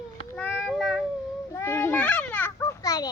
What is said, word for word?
મામા મામા શું કરે?